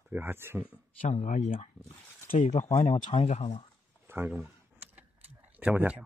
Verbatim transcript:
这个还轻，像鹅一样。这有个黄一点，我尝一个好吗？尝一个吗？甜不甜？